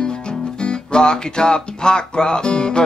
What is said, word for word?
Rocky Top, hot crop.